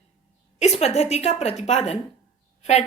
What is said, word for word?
इस पद्धति का प्रतिपादन